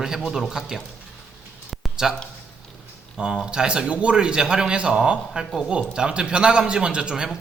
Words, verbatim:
해보도록 할게요. 자, 어, 자 해서 요거를 이제 활용해서 할 거고, 자 아무튼 변화 감지 먼저 좀 해볼게요.